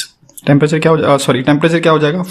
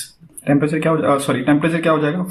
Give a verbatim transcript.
temperature क्या हो जाएगा, सॉरी टेम्परेचर क्या हो जाएगा